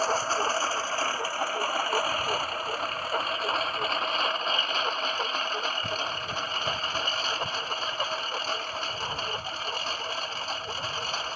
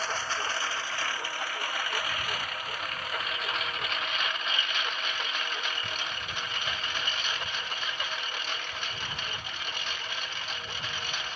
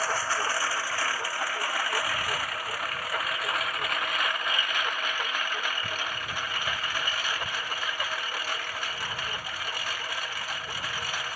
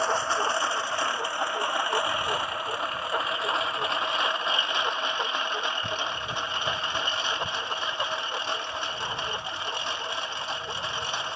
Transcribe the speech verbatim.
(no speech)